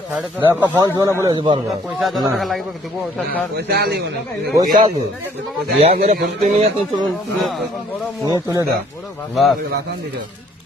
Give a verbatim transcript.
দেখো ফোন শোনা বলে পারবো পয়সা যত টাকা লাগবে দেবো পয়সা আলিব না পয়সা তো ইয়া করে ফুটতে নিয়ে তুই নিয়ে চলে যা বাস